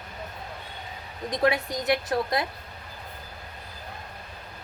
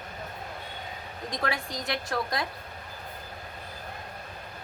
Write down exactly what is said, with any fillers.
ఇది కూడా CZ choker.